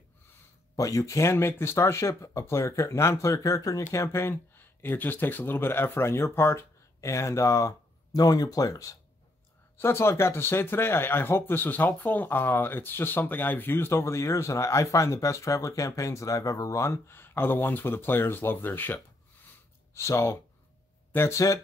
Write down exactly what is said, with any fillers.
But you can make the starship a player non-player character in your campaign. It just takes a little bit of effort on your part and uh, knowing your players. So that's all I've got to say today. I, I hope this was helpful. Uh, it's just something I've used over the years, and I, I find the best Traveller campaigns that I've ever run are the ones where the players love their ship. So that's it.